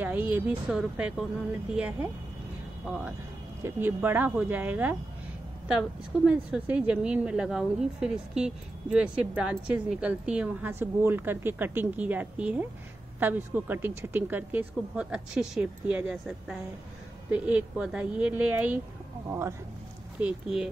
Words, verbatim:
ये भी सौ रुपये का उन्होंने दिया है। और जब ये बड़ा हो जाएगा तब इसको मैं सोचे ज़मीन में लगाऊंगी, फिर इसकी जो ऐसे ब्रांचेस निकलती हैं वहाँ से गोल करके कटिंग की जाती है, तब इसको कटिंग छटिंग करके इसको बहुत अच्छे शेप दिया जा सकता है। तो एक पौधा ये ले आई और एक ये